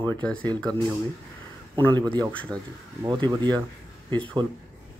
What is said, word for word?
होवे चाहे सेल करनी होगी उन्होंने लिए वधिया ऑप्शन है जी। बहुत ही वधिया पीसफुल